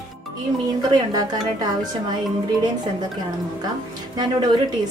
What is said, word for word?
ഈ മീൻകറി ഉണ്ടാക്കാനായിട്ട് ആവശ്യമായ ഇൻഗ്രീഡിയൻസ് എന്തൊക്കെയാണെന്ന് നോക്കാം. ഞാനിവിടെ ഒരു ടീസ്പൂൺ